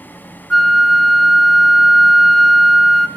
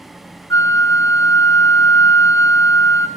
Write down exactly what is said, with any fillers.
(no speech)